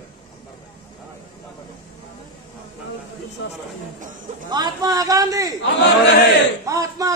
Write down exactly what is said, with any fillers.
महात्मा गांधी अमर रहे। महात्मा